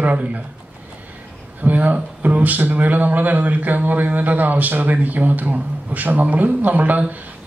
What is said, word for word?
ഒരാളില്ല. അപ്പോൾ ഞാൻ ഒരു സിനിമയിൽ നമ്മൾ നിലനിൽക്കുക എന്ന് പറയുന്നതിൻ്റെ ഒരു ആവശ്യകത എനിക്ക് മാത്രമാണ്. പക്ഷെ നമ്മൾ നമ്മളുടെ